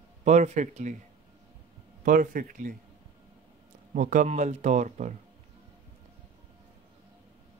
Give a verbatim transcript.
Perfectly perfectly मुकम्मल तौर पर।